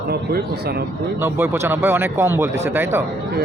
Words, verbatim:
নব্বই পঁচানব্বই নব্বই পঁচানব্বই অনেক কম বলতেছে তাই তো?